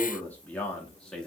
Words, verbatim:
Wilderness Beyond. Say